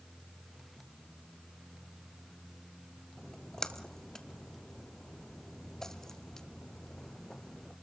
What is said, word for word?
(no speech)